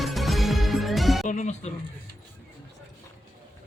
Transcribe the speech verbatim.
नमस्कार.